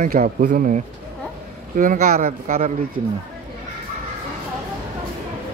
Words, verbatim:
Gabus ini. Itu kan karet, karet licin.